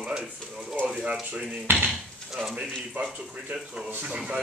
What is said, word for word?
life. Already had training, uh, maybe back to cricket or sometimes.